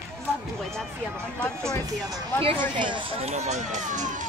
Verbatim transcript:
Love boy, that's the other one. Love boy is the other. Here's your change.